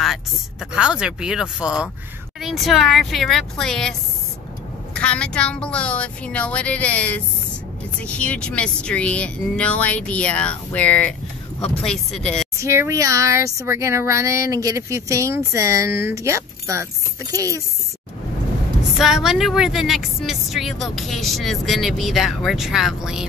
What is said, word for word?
The clouds are beautiful. Heading to our favorite place. Comment down below if you know what it is. It's a huge mystery. No idea where, what place it is. Here we are, so we're gonna run in and get a few things, and yep, that's the case. So I wonder where the next mystery location is gonna be that we're traveling.